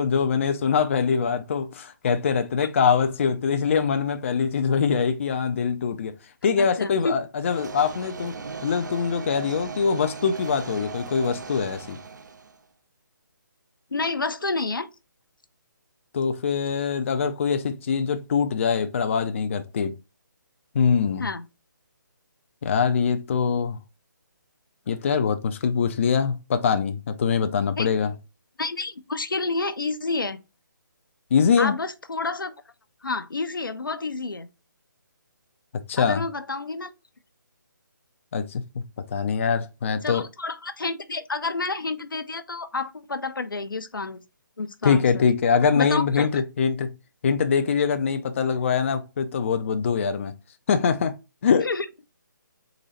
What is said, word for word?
जो मैंने सुना पहली बार तो कहते रहते थे, कहावत सी होती थी, इसलिए मन में पहली चीज़ वही आई कि हाँ दिल टूट गया। ठीक है, वैसे अच्छा। कोई बा अच्छा आपने तुम मतलब तुम जो कह रही हो कि वो वस्तु की बात हो रही है, कोई कोई वस्तु है ऐसी? नहीं, वस्तु नहीं है। तो फिर अगर कोई ऐसी चीज़ जो टूट जाए पर आवाज़ नहीं करती। हुँ, हाँ। यार ये तो ये तो यार बहुत मुश्किल पूछ लिया, पता नहीं, अब तुम्हें ही बताना नहीं, पड़ेगा। नहीं, नहीं, मुश्किल नहीं है, ईज़ी है। ईज़ी है? आप बस थोड़ा-सा हाँ, ईज़ी है, बहुत ईज़ी है। अच्छा, अगर मैं बताऊँगी ना अच्छा, पता नहीं यार, मैं तो चलो थोड़ा बहुत हिंट दे अगर मैंने हिंट दे दिया तो आपको पता पड़ जाएगी उसका आंस उसका ठीक है, आंसर। ठीक है, अगर नहीं बताऊँ हिंट फिर? हिंट हिंट दे के भी अगर नहीं पता लग पाया ना, फिर तो बहुत बुद्धू हूँ यार मैं।